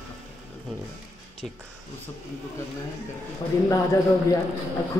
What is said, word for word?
ठीक वो सब उनको करना है। परिंदा आज़ाद हो गया।